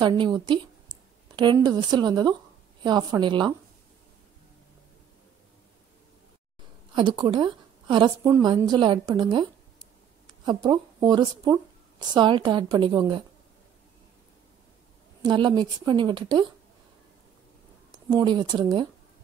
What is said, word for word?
தண்ணி ஊற்றி ரெண்டு விசில் வந்ததும் ஆஃப் பண்ணிடலாம். அது கூட அரை ஸ்பூன் மஞ்சள் ஆட் பண்ணுங்கள். அப்புறம் ஒரு ஸ்பூன் சால்ட் ஆட் பண்ணிக்கோங்க. நல்லா மிக்ஸ் பண்ணி விட்டுட்டு மூடி வச்சுருங்க.